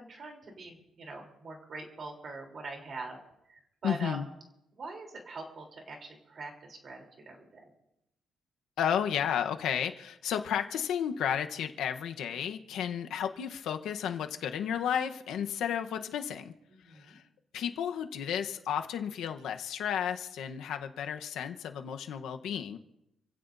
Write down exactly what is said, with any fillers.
I'm trying to be, you know, more grateful for what I have. But um, Mhm. why is it helpful to actually practice gratitude every day? Oh, yeah. Okay. So practicing gratitude every day can help you focus on what's good in your life instead of what's missing. Hmm. People who do this often feel less stressed and have a better sense of emotional well being.